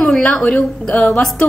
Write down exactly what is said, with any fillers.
ഉള്ള ഒരു വസ്തു